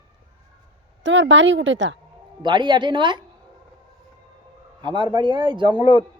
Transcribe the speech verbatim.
তোমার বাড়ি কোটে তা? বাড়ি আটে নয়, আমার বাড়ি ওই জঙ্গলত।